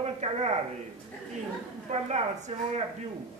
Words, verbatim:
Non cagare, in parlare se non è più.